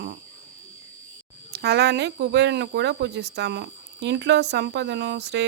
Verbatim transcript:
అలానే కుబేరుని కూడా పూజిస్తాము. ఇంట్లో సంపదను శ్రే